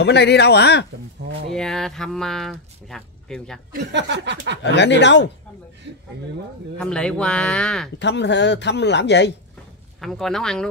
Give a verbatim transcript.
Bên này đi đâu hả? Đi thăm uh, sao? Kêu sao? Gánh đi đâu? Thăm Lệ Hòa. Thăm thăm làm gì? Thăm coi nấu ăn luôn.